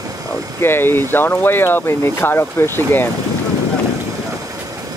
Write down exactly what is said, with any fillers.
Okay, he's on the way up and he caught a fish again.